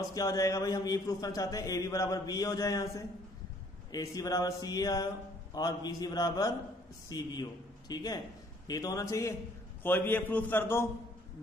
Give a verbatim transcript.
क्या हो जाएगा भाई, हम ये प्रूफ करना चाहते हैं ए बी बराबर बी हो जाए, यहाँ से ए सी बराबर सी ए और बी सी बराबर सी बी हो। ठीक है, ये तो होना चाहिए। कोई भी एक प्रूफ कर दो,